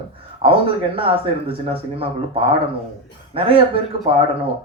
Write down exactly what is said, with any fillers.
அவங்களுக்கு என்ன ஆசை இருந்துச்சுன்னா சினிமாக்குள்ளே பாடணும், நிறைய பேருக்கு பாடணும்.